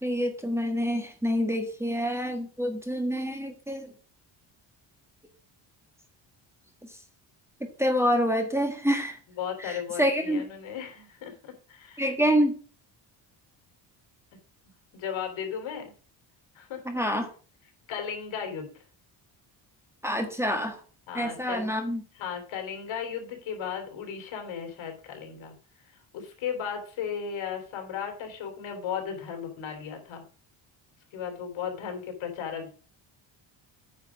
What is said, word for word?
ये तो मैंने नहीं देखी है। बुद्ध ने कि- कितने वॉर हुए थे? बहुत सारे वॉर किए हैं सेकंड। उन्होंने। सेकंड। जवाब दे दूं मैं? हाँ। कलिंगा युद्ध। अच्छा। हाँ ऐसा कल नाम। हाँ, कलिंगा युद्ध के बाद उड़ीसा में है शायद कलिंगा। उसके बाद से अ, सम्राट अशोक ने बौद्ध धर्म अपना लिया था। उसके बाद वो बौद्ध धर्म के प्रचारक